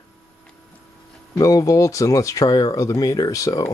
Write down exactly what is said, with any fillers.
millivolts, and let's try our other meter. So